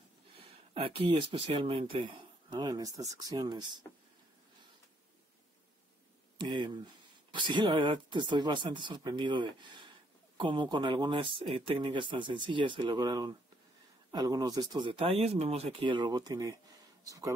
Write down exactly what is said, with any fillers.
Aquí especialmente, ¿no?, en estas secciones, eh, pues sí, la verdad estoy bastante sorprendido de cómo con algunas eh, técnicas tan sencillas se lograron algunos de estos detalles. Vemos aquí el robot tiene su cabeza.